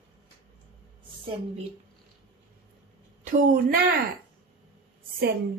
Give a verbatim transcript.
แซนด์วิชทูน่าแซนด์